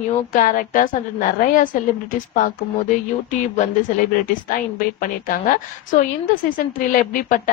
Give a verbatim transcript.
New characters and நிறைய celebrities பார்க்கும்போது YouTube வந்து செலிபிரிட்டிஸ் தான் இன்வைட் பண்ணியிருக்காங்க. ஸோ இந்த சீசன் த்ரீல எப்படிப்பட்ட